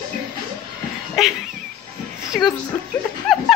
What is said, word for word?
she goes